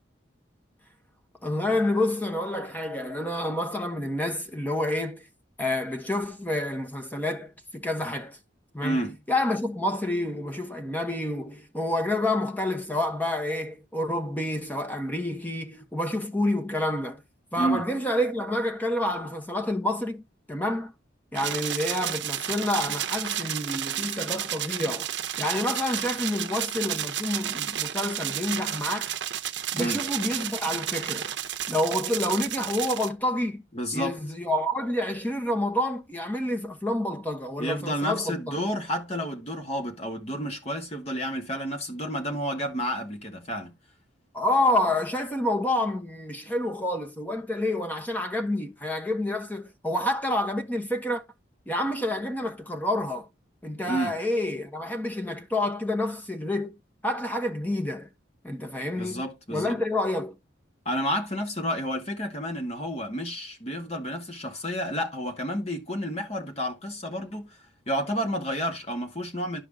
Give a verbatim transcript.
والله يعني بص انا اقول لك حاجه ان انا مثلا من الناس اللي هو ايه آه بتشوف آه، المسلسلات في كذا حته. تمام، امم. يعني بشوف مصري وبشوف اجنبي و- واجنبي بقى مختلف، سواء بقى ايه اوروبي سواء امريكي، وبشوف كوري والكلام ده. فما امم. اكذبش عليك لما اجي اتكلم عن المسلسلات المصري، تمام، يعني اللي هي بتمثلنا، انا حاسس ان في ثبات فظيع. يعني مثلا شايف ان الممثل لما يكون مسلسل بينجح معاك امم. بشوفه بيثبت على الفكره. لو قلت لو نجح وهو بلطجي بالظبط. يز- يقعد لي عشرين رمضان يعمل لي في افلام بلطجه ولا يفضل مسلسلات نفس بلطجه. الدور حتى لو الدور هابط او الدور مش كويس، يفضل يعمل فعلا نفس الدور ما دام هو جاب معاه قبل كده فعلا. اه شايف الموضوع مش حلو خالص. هو انت ليه وانا عشان عجبني هيعجبني نفس هو حتى لو عجبتني الفكره يا عم مش هيعجبني انك تكررها. انت امم. ايه، انا ما بحبش انك تقعد كده نفس الريتم. هات لي حاجه جديده. انت فاهمني بالظبط ولا انت بالظبط. ايه رايك؟ انا معاك في نفس الرأي. هو الفكرة كمان ان هو مش بيفضل بنفس الشخصية، لا هو كمان بيكون المحور بتاع القصة برضو يعتبر ما اتغيرش او ما فيهوش نوع من